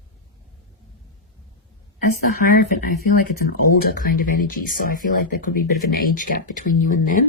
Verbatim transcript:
As the Hierophant, I feel like it's an older kind of energy, so I feel like there could be a bit of an age gap between you and them.